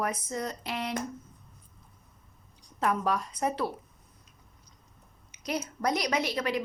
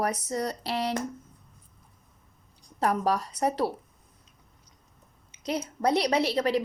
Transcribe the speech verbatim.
kuasa N tambah satu. Okey, balik-balik kepada